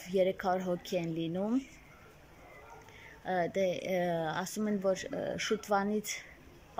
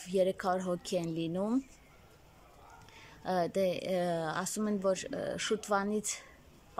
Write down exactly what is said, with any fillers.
երեք հարյուր հոգի են լինում, դե ասում են, որ շուտվանից